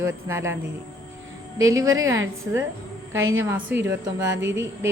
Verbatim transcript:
ഇരുപത്തിനാലാം തീയതി. ഡെലിവറി കാണിച്ചത് കഴിഞ്ഞ മാസം ഇരുപത്തൊമ്പതാം തീയതി.